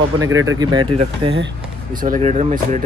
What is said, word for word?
अपने ग्रेटर की बैटरी रखते हैं इस वाले ग्रेटर में, इस ग्रेटर